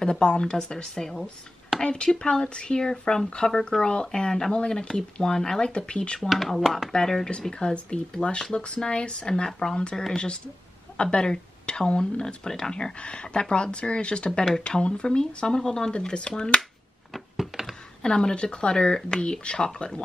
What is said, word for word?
or The Balm does their sales. I have two palettes here from CoverGirl, and I'm only going to keep one. I like the peach one a lot better just because the blush looks nice and that bronzer is just a better tone. Let's put it down here. That bronzer is just a better tone for me. So I'm going to hold on to this one, and I'm going to declutter the chocolate one.